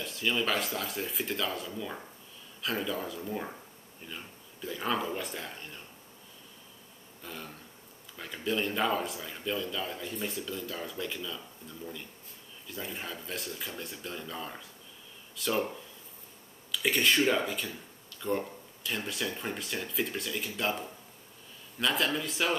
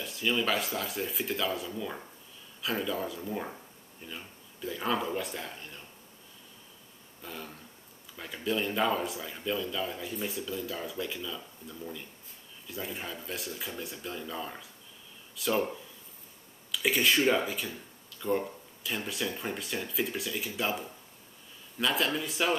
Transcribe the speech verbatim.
He only buys stocks that are fifty dollars or more, one hundred dollars or more, you know. Be like, oh, but what's that, you know. Um, like a billion dollars, like a billion dollars, like he makes a billion dollars waking up in the morning. He's not going to try to invest in a company that's a billion dollars. So it can shoot up, it can go up ten percent, twenty percent, fifty percent, it can double. Not that many sellers.